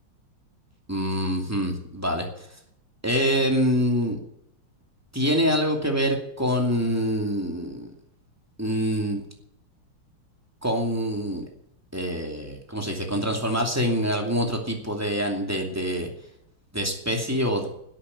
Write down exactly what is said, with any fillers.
Ujú, vale. Em, ¿tiene algo que ver con, mm, con, eh, ¿cómo se dice? Con transformarse en algún otro tipo de, an- de, de- de especie o